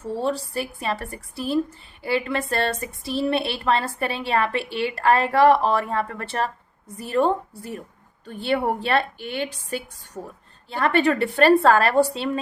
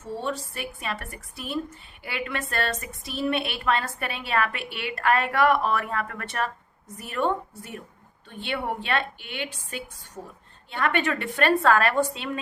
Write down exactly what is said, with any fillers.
Four six, यहाँ पे sixteen, eight में सिक्सटीन में एट माइनस करेंगे, यहाँ पे एट आएगा और यहाँ पे बचा ज़ीरो ज़ीरो, तो ये हो गया एट सिक्स फोर। यहाँ पे जो डिफरेंस आ रहा है वो सेम नहीं